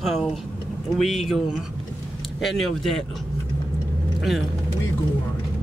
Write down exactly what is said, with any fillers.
how we go any of that. Yeah. We go on.